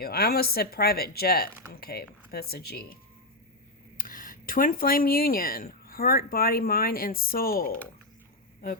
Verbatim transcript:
I almost said private jet. Okay, that's a G. Twin flame union. Heart, body, mind, and soul. Okay.